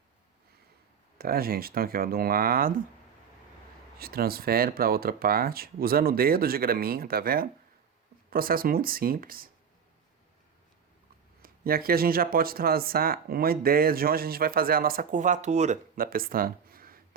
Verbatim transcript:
Tá, gente? Então aqui, ó, de um lado, a gente transfere para outra parte, usando o dedo de graminha, tá vendo? Processo muito simples. E aqui a gente já pode traçar uma ideia de onde a gente vai fazer a nossa curvatura da pestana.